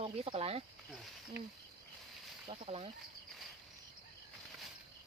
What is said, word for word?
Ang bisa ka lang. Hmm. Basa ka lang.